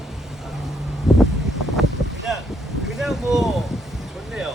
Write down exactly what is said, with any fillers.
그냥 그냥 뭐 좋네요.